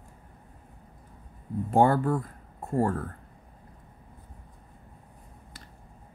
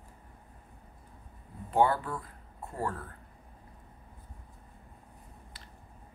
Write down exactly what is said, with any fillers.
Barber quarter.